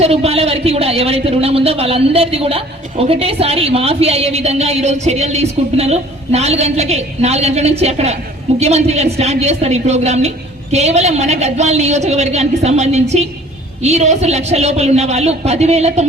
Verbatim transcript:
రూపాయల వరకు కూడా ఎవరైతే రుణం ఉందో వాళ్ళందరిది కూడా ఒకటేసారి మాఫీ అయ్యే విధంగా ఈ రోజు చర్యలు తీసుకుంటున్నారు. నాలుగు గంటలకే నాలుగు గంటల నుంచి అక్కడ ముఖ్యమంత్రి గారు స్టార్ట్ చేస్తారు ఈ ప్రోగ్రామ్ ని. కేవలం మన గద్వాల నియోజకవర్గానికి సంబంధించి ఈ రోజు లక్ష లోపల ఉన్న వాళ్ళు పదివేల